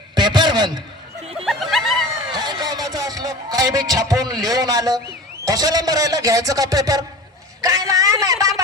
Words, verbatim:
paper बंद काय कामाचं असलं काय मी छापून लिहून आलं कशाला मरायला घ्यायचं का पेपर काय नाही बाबा